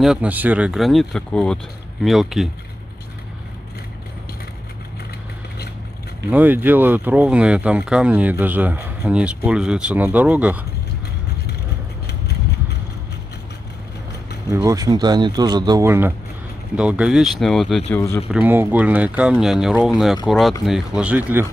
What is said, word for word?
Понятно, серый гранит такой вот мелкий. Но и делают ровные там камни, и даже они используются на дорогах. И в общем-то они тоже довольно долговечные. Вот эти уже прямоугольные камни, они ровные, аккуратные, их ложить легко.